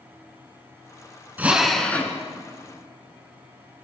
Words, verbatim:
(no speech)